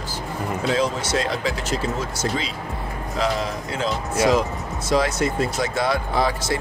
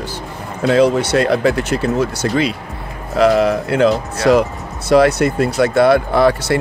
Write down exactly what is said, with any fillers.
Mm-hmm. And I always say, I bet the chicken would disagree. Uh, you know, yeah. so so I say things like that uh, because I